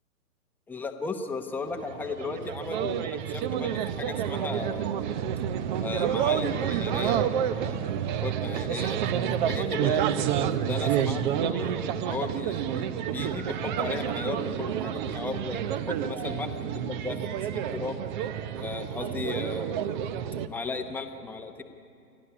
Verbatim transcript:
لا بص، بس اقول لك على حاجه دلوقتي عملوا دلوقتي كمان حاجه اسمها آه، معالي البرنامج. خد بالك. ده انا سمعت هو بي- بيجي بيحط عليها معيار معيار بيحط مثلا ملح بياخد تسعين جرام، آه، قصدي آه، معلقه ملح معلقتين